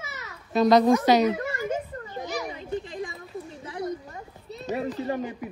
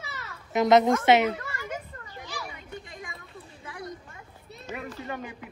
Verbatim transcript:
Kang bagong style. Hindi kailangan pumidal. Meron sila may